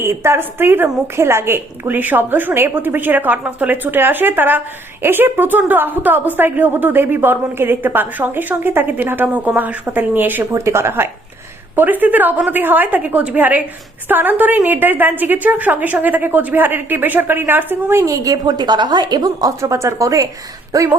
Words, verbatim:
তার স্ত্রীর মুখে লাগে। গুলির শব্দ শুনে প্রতিবেশীরা ঘটনাস্থলে ছুটে আসে। তারা এসে প্রচন্ড আহত অবস্থায় গৃহবধূ দেবী বর্মনকে দেখতে পান। সঙ্গে সঙ্গে তাকে দিনহাটা মহকুমা হাসপাতালে নিয়ে এসে ভর্তি করা হয়। পরিস্থিতির অবনতি হয়, তাকে কোচবিহারে স্থানান্তরের নির্দেশ দেন চিকিৎসক। সঙ্গে সঙ্গে তাকে কোচবিহারের একটি বেসরকারি নার্সিংহোমে নিয়ে গিয়ে ভর্তি করা হয় এবং অস্ত্রোপচার করে ওই